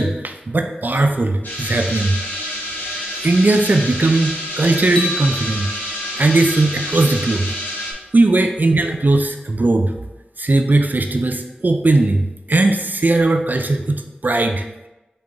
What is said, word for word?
but powerful is happening. Indians are becoming culturally confident and is seen across the globe. We wear Indian clothes abroad, celebrate festivals openly, and share our culture with pride.